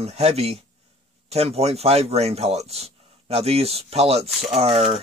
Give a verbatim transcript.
heavy ten point five grain pellets. Now these pellets are